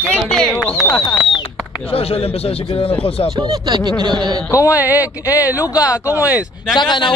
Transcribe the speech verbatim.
Yo, yo le empecé a decir que era un ojo sapo. ¿Cómo es, eh, eh, Luca? ¿Cómo es? Sacan a